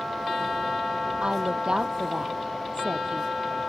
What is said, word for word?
I looked out for that, said he.